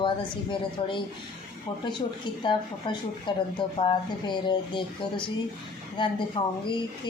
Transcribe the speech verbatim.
ਬਾਅਦ ਅਸੀਂ ਫਿਰ ਥੋੜ੍ਹੀ ਫੋਟੋ ਸ਼ੂਟ ਕੀਤਾ। ਫੋਟੋ ਸ਼ੂਟ ਕਰਨ ਤੋਂ ਬਾਅਦ ਫਿਰ ਦੇਖ ਕੇ ਤੁਸੀਂ ਤੁਹਾਨੂੰ ਦਿਖਾਉਂਗੀ ਕਿ